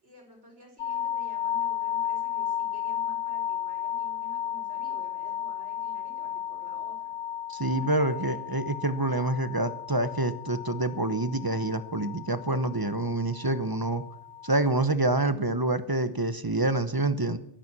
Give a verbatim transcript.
Y de pronto al día siguiente te llaman de otra empresa que sí querías más para que vayas el lunes a comenzar y obviamente tú vas a declinar y te vas a ir por la otra. Sí, pero es que, es es que el problema es que acá, sabes que esto, esto es de políticas y las políticas pues nos dieron un inicio de que uno, o sea, que uno se quedaba en el primer lugar que, que decidieran, ¿sí me entiendes?